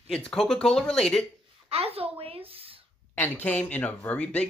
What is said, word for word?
It's Coca-Cola related. As always. And it came in a very big